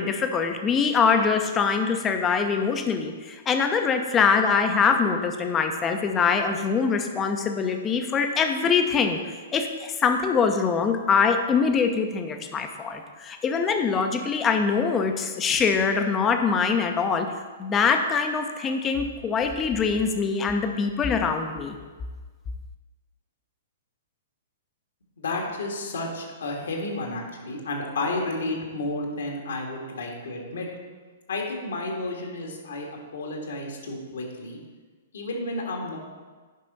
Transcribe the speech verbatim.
difficult. We are just trying to survive emotionally. Another red flag I have noticed in myself is I assume responsibility for everything. If something goes wrong, I immediately think it's my fault. Even when logically I know it's shared, not mine at all, that kind of thinking quietly drains me and the people around me. That is such a heavy one, actually, and I relate more than I would like to admit. I think my version is I apologize too quickly, even when I'm not.